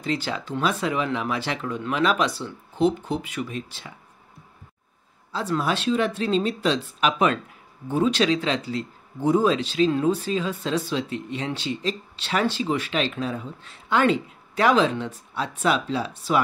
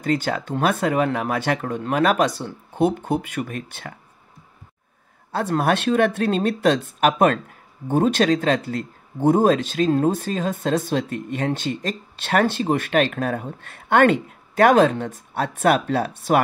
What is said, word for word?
त्रीच्या तुम्हा सर्वांना माझ्याकडून मनापासून खूप खूप शुभेच्छा। आज महाशिवरात्री निमित्तच आपण गुरुचरित्रातली गुरुवर श्री नृसिंह सरस्वती यांची एक छानशी गोष्ट ऐकणार आहोत आणि त्यावरनच आजचा आपला स्वामी